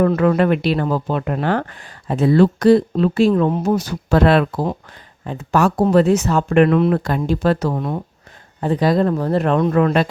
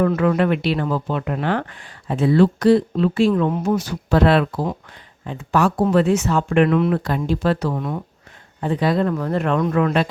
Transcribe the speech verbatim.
Round ரவுண்டாக வெட்டி நம்ம போட்டோன்னா அது லுக்கு லுக்கிங் ரொம்ப சூப்பராக இருக்கும். அது பார்க்கும்போதே சாப்பிடணும்னு கண்டிப்பாக தோணும். அதுக்காக நம்ம வந்து ரவுண்ட் ரவுண்டாக